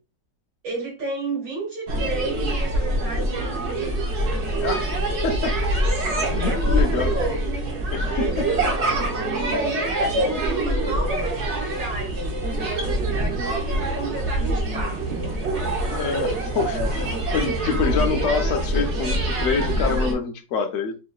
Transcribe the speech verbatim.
Ele tem vinte e três nacionalidades dentro dele. Muito legal. Uma nova personalidade. Poxa, tipo, ele já não estava satisfeito com vinte e três e o cara manda vinte e quatro, é isso?